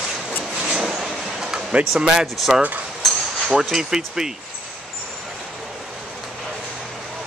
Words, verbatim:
Make some magic, sir. fourteen feet speed.